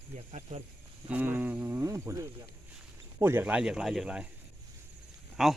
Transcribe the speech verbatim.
เหลียกพัดเพิ่นอืมโอ้เหลียกหลายเหลียกหลายเหลียกหลายเอา